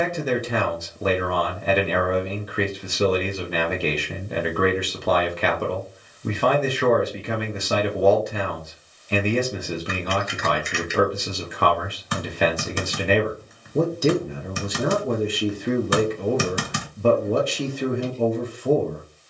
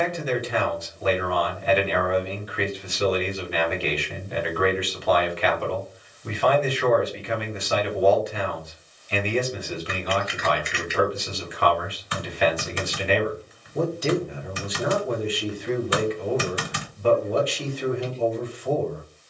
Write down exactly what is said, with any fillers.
back to their towns later on, at an era of increased facilities of navigation and a greater supply of capital, we find the shores becoming the site of walled towns, and the isthmuses being occupied for the purposes of commerce and defense against a neighbor. What did matter was not whether she threw Lake over, but what she threw him over for.